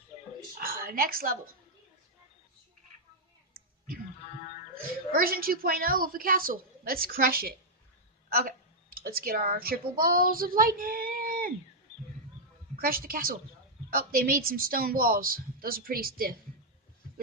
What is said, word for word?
Uh, next level. Version two point oh of the castle. Let's crush it. Okay, let's get our triple balls of lightning. Crush the castle. Oh, they made some stone walls. Those are pretty stiff.